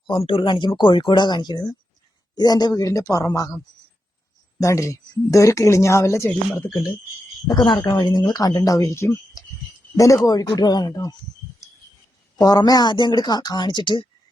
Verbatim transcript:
Home tour കാണിക്കുമ്പോൾ കോഴിക്കോടാണ് കാണിക്കുന്നത്. ഇതെൻ്റെ വീടിൻ്റെ പുറംഭാഗം. ഇതാണ്ടില്ലേ, ഇതൊരു കിളിഞ്ഞാവല്ല ചെടിയും പുറത്തേക്കുണ്ട്. ഇതൊക്കെ നടക്കണ വഴി നിങ്ങൾ കണ്ടിട്ടുണ്ടാവുമായിരിക്കും. ഇതെൻ്റെ കോഴിക്കുട്ടികളാണ് കേട്ടോ. പുറമെ ആദ്യം അങ്ങോട്ട് കാണിച്ചിട്ട്